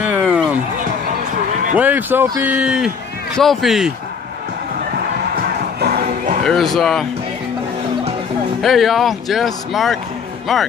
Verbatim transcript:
Um, wave, Sophie! Sophie! There's, uh, hey y'all, Jess, Mark, Mark.